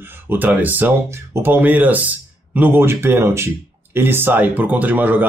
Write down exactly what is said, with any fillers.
o travessão. O Palmeiras, no gol de pênalti, ele sai por conta de uma jogada